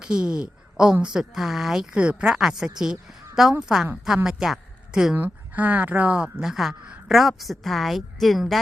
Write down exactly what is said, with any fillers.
คีองค์สุดท้ายคือพระอัสสชิต้องฟังธรรมจักรถึงห้ารอบนะคะรอบสุดท้ายจึงได้